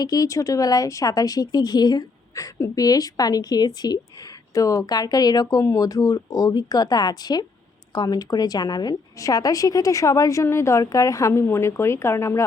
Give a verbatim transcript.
অনেকেই ছোটোবেলায় সাঁতার শিখতে গিয়ে বেশ পানি খেয়েছি। তো কার কার এরকম মধুর অভিজ্ঞতা আছে কমেন্ট করে জানাবেন। সাঁতার শেখাটা সবার জন্যই দরকার আমি মনে করি, কারণ আমরা